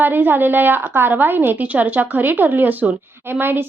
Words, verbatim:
झालेल्या या कारवाईने ती चर्चा खरी ठरली असून एम आय डी सी